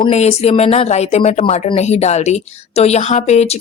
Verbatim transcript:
नहीं, इसलिए मैं ना रायते में टमाटर नहीं डाल रही। तो यहाँ पे